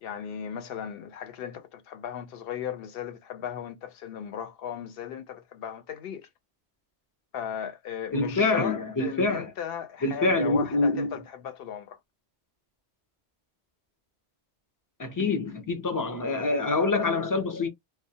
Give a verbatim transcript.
يعني مثلا الحاجات اللي انت كنت بتحبها وانت صغير مش زي اللي بتحبها وانت في سن المراهقة، مش زي اللي انت بتحبها وانت كبير. فمش بالفعل شرط ان بالفعل انت حاجة بالفعل و- واحدة و- هتفضل تحبها طول عمرك. اكيد اكيد طبعا. أ- أ- هقول لك على مثال بسيط.